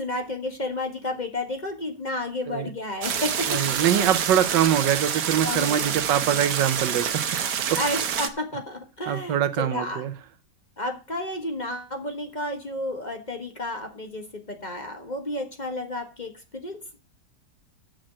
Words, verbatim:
सुनाते होंगे शर्मा जी का बेटा देखो कितना आगे बढ़ गया है। नहीं अब थोड़ा कम हो गया क्योंकि फिर मैं शर्मा जी के पापा का एग्जाम्पल देता हूँ। अब थोड़ा कम हो गया। आपका ये जो ना बोलने का जो अ, तरीका आपने जैसे बताया वो भी अच्छा लगा, आपके एक्सपीरियंस।